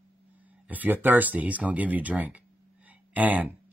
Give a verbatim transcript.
If you're thirsty, he's going to give you a drink. And